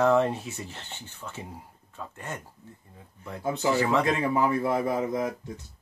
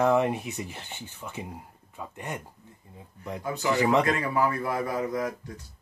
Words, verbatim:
Uh, and he said, yeah, she's fucking dropped dead. You know, but I'm sorry, if I'm getting a mommy vibe out of that. It's